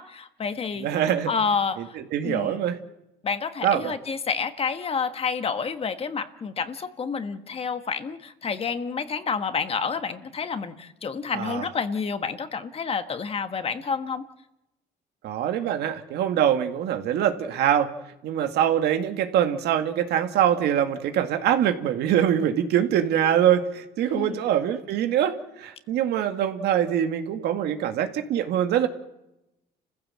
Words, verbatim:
Vậy thì, ờ, Thì tự tìm hiểu ấy ừm, mà. bạn có thể, Sao hả ơ, bạn? chia sẻ cái, ơ, thay đổi về cái mặt, ừm, cảm xúc của mình theo khoảng thời gian mấy tháng đầu mà bạn ở á, bạn có thấy là mình trưởng thành hơn rất À. là nhiều, bạn có cảm thấy là tự hào về bản thân hông? Có đấy bạn ạ. Cái hôm đầu mình cũng cảm thấy rất là tự hào, nhưng mà sau đấy những cái tuần sau, những cái tháng sau thì là một cái cảm giác áp lực, bởi vì là mình phải đi kiếm tiền nhà rồi, chứ không có chỗ Ừm. ở miễn phí nữa. Nhưng mà đồng thời thì mình cũng có một cái cảm giác trách nhiệm hơn rất là